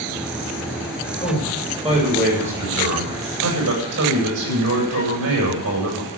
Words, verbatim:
Oh, by the way, Mister Sir, I forgot to tell you that Signor Tolomeo called